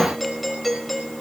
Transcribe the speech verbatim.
(no speech)